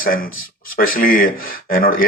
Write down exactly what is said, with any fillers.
and especially you know